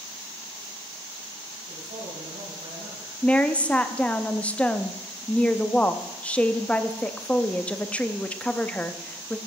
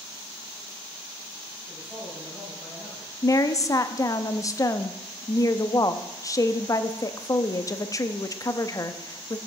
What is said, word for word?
Mary sat down on the stone near the wall, shaded by the thick foliage of a tree which covered her with